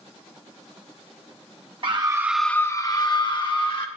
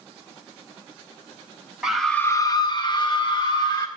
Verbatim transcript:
(no speech)